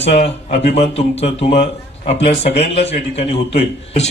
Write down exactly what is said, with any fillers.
अभिमान तुमचा तुम्हा आपल्या सगळ्यांनाच या ठिकाणी होतोय।